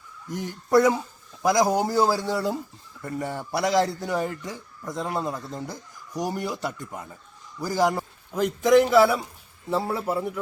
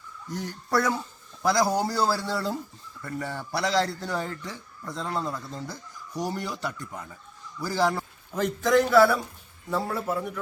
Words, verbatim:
ഈ ഇപ്പോഴും പല ഹോമിയോ മരുന്നുകളും പിന്നെ പല കാര്യത്തിനുമായിട്ട് പ്രചരണം നടക്കുന്നുണ്ട്. ഹോമിയോ തട്ടിപ്പാണ് ഒരു കാരണം. അപ്പോൾ ഇത്രയും കാലം നമ്മൾ പറഞ്ഞിട്ടുണ്ട്